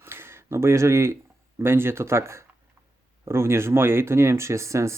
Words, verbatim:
No bo jeżeli będzie to tak również w mojej, to nie wiem, czy jest sens